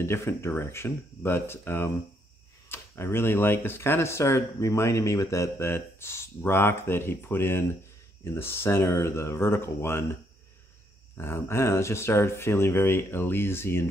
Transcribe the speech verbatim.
a different direction, but um, I really like this. Kind of started reminding me with that that rock that he put in in the center, the vertical one. Um, I don't know, it just started feeling very Elysian